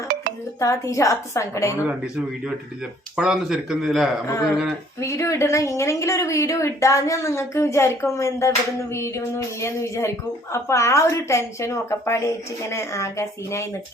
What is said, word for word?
Video ഇടണം, ഇങ്ങനെങ്കിലും ഒരു video ഇടാന്ന് നിങ്ങൾക്ക് വിചാരിക്കും, എന്താ ഇവിടുന്ന് വീഡിയോ ഒന്നും ഇല്ലെന്ന് വിചാരിക്കും. അപ്പൊ ആ ഒരു ടെൻഷനും ഒക്കെപ്പാടി വെച്ച് ഇങ്ങനെ ആകെ സീനായി നിൽക്കും.